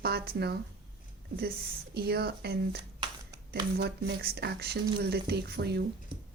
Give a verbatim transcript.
partner this year end, then what next action will they take for you?